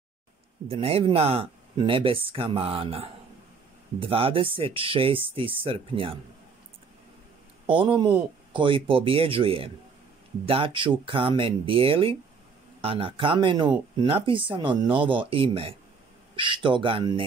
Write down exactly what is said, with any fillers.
Dnevna nebeska mana, dvadeset šestog srpnja. Onomu koji pobjeđuje daću kamen bijeli, a na kamenu napisano novo ime, što ga ne